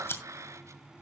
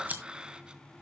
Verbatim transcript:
(no speech)